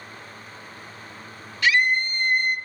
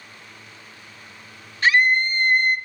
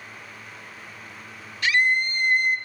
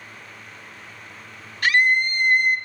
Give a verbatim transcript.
(no speech)